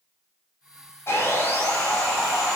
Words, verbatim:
(no speech)